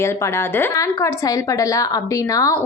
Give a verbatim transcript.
செயல்படாது. Pan card செயல்படலை அப்படின்னா